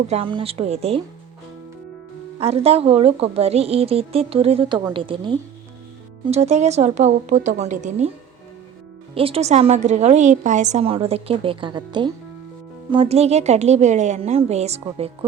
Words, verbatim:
ಗ್ರಾಮ್ನಷ್ಟು ಇದೆ. ಅರ್ಧ ಹೋಳು ಕೊಬ್ಬರಿ ಈ ರೀತಿ ತುರಿದು ತಗೊಂಡಿದ್ದೀನಿ. ಜೊತೆಗೆ ಸ್ವಲ್ಪ ಉಪ್ಪು ತಗೊಂಡಿದ್ದೀನಿ. ಇಷ್ಟು ಸಾಮಗ್ರಿಗಳು ಈ ಪಾಯಸ ಮಾಡೋದಕ್ಕೆ ಬೇಕಾಗುತ್ತೆ. ಮೊದಲಿಗೆ ಕಡಲೆಬೇಳೆಯನ್ನು ಬೇಯಿಸ್ಕೋಬೇಕು.